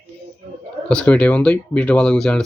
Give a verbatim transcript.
আজকে ভিডিও বন্ধই ভিডিও ভালো লাগলে চ্যানেল